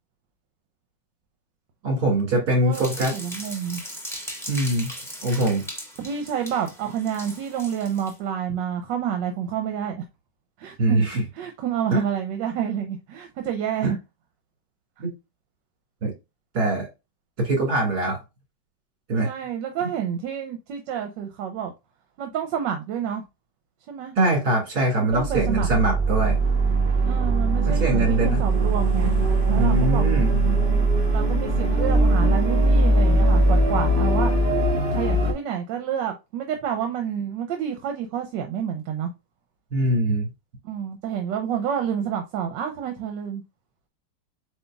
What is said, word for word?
ของผมจะเป็นโฟกัสอืมของผมพี่ใช้แบบเอาคะแนนที่โรงเรียนม.ปลายมาเข้ามหาลัยคงเข้าไม่ได้คงเอามาทำอะไรไม่ได้เลยก็จะแย่แต่แต่พี่ก็ผ่านไปแล้วใช่ไหมใช่แล้วก็เห็นที่ที่เจอคือเขาบอกมันต้องสมัครด้วยเนาะใช่ไหมใช่ครับใช่ครับมันต้องเสียเงินสมัครด้วยอ่ามันไม่ใช่เสียเงินเดือนสอบรวมไงแล้วเราก็บอกเราก็มีสิทธิ์เลือกมหาลัยนู่นนี่อะไรอย่างเงี้ยค่ะกวาดๆเอาว่าใครอยากเข้าที่ไหนก็เลือกไม่ได้แปลว่ามันมันก็ดีข้อดีข้อเสียไม่เหมือนกันเนาะอืมอืมแต่เห็นว่าบางคนก็ลืมสมัครสอบอ้าวทำไมเธอลืม